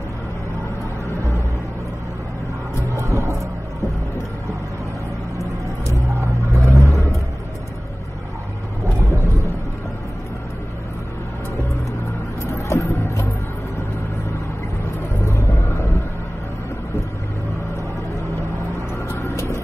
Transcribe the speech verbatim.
(no speech)